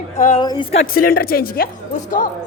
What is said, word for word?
इसका cylinder change किया उसको